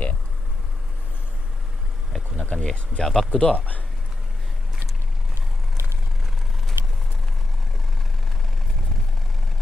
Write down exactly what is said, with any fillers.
で、はい、こんな感じです。じゃあバックドア、